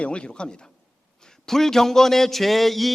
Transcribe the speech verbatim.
내용을 기록합니다. 불경건의 죄 이